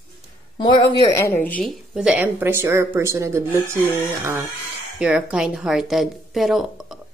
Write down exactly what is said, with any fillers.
more of your energy. With the Empress, you're a person na good-looking, uh, you're a kind-hearted, pero